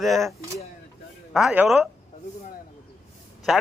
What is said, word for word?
ఎవరు